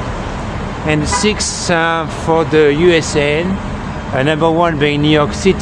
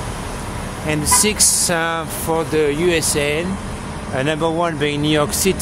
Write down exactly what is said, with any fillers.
and six uh, for the U S A, uh, number one being New York City.